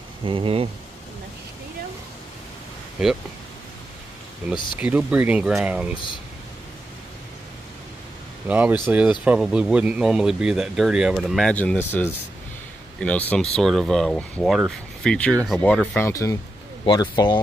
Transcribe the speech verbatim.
Mm-hmm. The mosquito? Yep. The mosquito breeding grounds. And obviously this probably wouldn't normally be that dirty. I would imagine this is, you know, some sort of a water feature, a water fountain, waterfall.